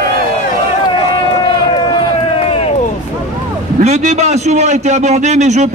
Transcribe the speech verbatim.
Le débat a souvent été abordé, mais je